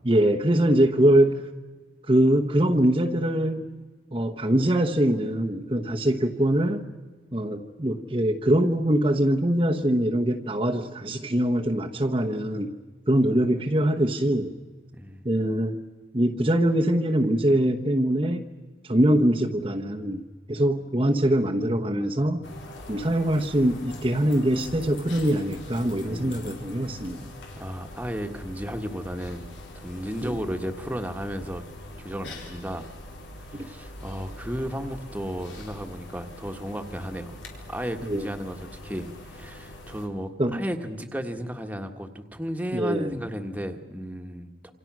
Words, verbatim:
예. 그래서 인제 그걸 그 그런 문제들을 어 방지할 수 있는 그런 다시 교권을 어 뭐 이렇게 그런 부분까지는 통제할 수 있는 이런 게 나와줘서 다시 균형을 좀 맞춰가는 그런 노력이 필요하듯이 네. 예 이 부작용이 생기는 문제 때문에 전면 금지보다는 계속 보완책을 만들어 가면서 좀 사용할 수 있게 하는 게 시대적 흐름이 아닐까 뭐 이런 생각을 좀 해봤습니다. 아 아예 금지하기보다는 점진적으로 이제 풀어나가면서 규정을 바꾼다. 어, 그 방법도 생각해보니까 더 좋은 것 같긴 하네요. 아예 금지하는 건 솔직히 저도 뭐 아예 금지까지 생각하지 않았고 좀 통제만 예. 생각을 했는데 음